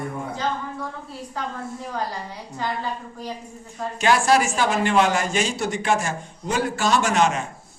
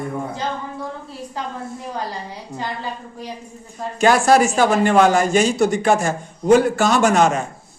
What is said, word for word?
जब हम दोनों की रिश्ता बनने वाला है, चार लाख रुपया किसी से कर्ज, क्या सा रिश्ता बनने वाला है? यही तो दिक्कत है। वो कहाँ बना रहा है?